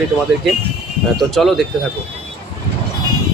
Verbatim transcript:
তোমাদেরকে। তো চলো দেখতে থাকো।